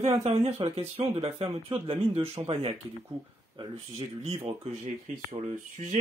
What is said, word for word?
Je vais intervenir sur la question de la fermeture de la mine de Champagnac, qui est du coup euh, le sujet du livre que j'ai écrit sur le sujet.